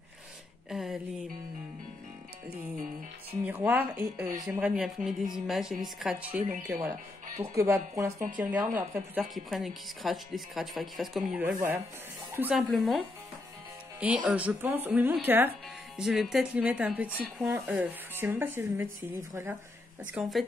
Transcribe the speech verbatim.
euh, les, les petits miroirs et euh, j'aimerais lui imprimer des images et les scratcher. Donc euh, voilà, pour que bah, pour l'instant qu'ils regardent, après plus tard qu'ils prennent et qu'ils scratchent des scratchs, enfin qu'ils fassent comme ils veulent, voilà, tout simplement. Et euh, je pense, oui, mon cœur, je vais peut-être lui mettre un petit coin, euh, je sais même pas si je vais mettre ces livres là, parce qu'en fait